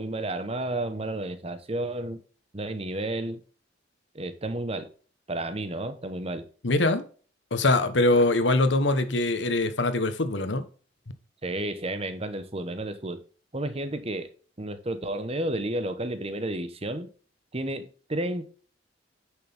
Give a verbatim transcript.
muy mal armada, mala organización, no hay nivel, eh, está muy mal. Para mí, ¿no? Está muy mal. Mira, o sea, pero igual lo tomo de que eres fanático del fútbol, ¿o no? Sí, sí, a mí me encanta el fútbol, me encanta el fútbol. Vos imagínate que nuestro torneo de liga local de primera división tiene treinta